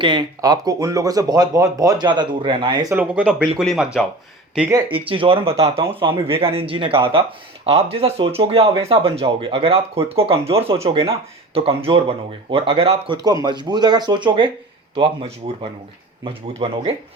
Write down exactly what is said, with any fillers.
हैं, आपको उन लोगों से बहुत बहुत बहुत ज़्यादा दूर रहना है, ऐसे लोगों को तो बिल्कुल ही मत जाओ, ठीक है। एक चीज़ और मैं बताता हूँ, स्वामी विवेकानंद जी ने कहा था, आप जैसा सोचोगे आप वैसा बन जाओगे। अगर आप खुद को कमज़ोर सोचोगे ना तो कमज़ोर बनोगे, और अगर आप खुद को मजबूत अगर सोचोगे तो आप मजबूर बनोगे, मजबूत बनोगे।